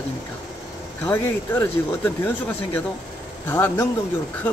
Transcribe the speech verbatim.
가격이 떨어지고 어떤 변수가 생겨도 다 능동적으로 커